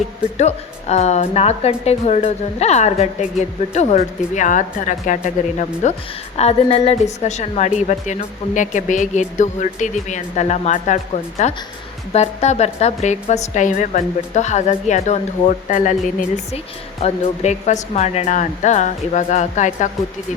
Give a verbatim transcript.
ಇಟ್ಬಿಟ್ಟು ನಾಲ್ಕು ಗಂಟೆಗೆ ಹೊರಡೋದು ಅಂದರೆ ಆರು ಗಂಟೆಗೆ ಎದ್ಬಿಟ್ಟು ಹೊರಡ್ತೀವಿ. ಆ ಥರ ಕ್ಯಾಟಗರಿ ನಮ್ಮದು. ಅದನ್ನೆಲ್ಲ ಡಿಸ್ಕಷನ್ ಮಾಡಿ ಇವತ್ತೇನು ಪುಣ್ಯಕ್ಕೆ ಬೇಗ ಎದ್ದು ಹೊರಟಿದ್ದೀವಿ ಅಂತೆಲ್ಲ ಮಾತಾಡ್ಕೊತ ಬರ್ತಾ ಬರ್ತಾ ಬ್ರೇಕ್ಫಾಸ್ಟ್ ಟೈಮೇ ಬಂದುಬಿಡ್ತು. ಹಾಗಾಗಿ ಯಾವುದೋ ಒಂದು ಹೋಟೆಲಲ್ಲಿ ನಿಲ್ಲಿಸಿ ಒಂದು ಬ್ರೇಕ್ಫಾಸ್ಟ್ ಮಾಡೋಣ ಅಂತ ಇವಾಗ ಕಾಯ್ತಾ ಕೂತಿದ್ದೀವಿ.